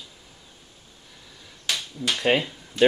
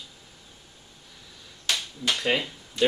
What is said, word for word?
Okay. There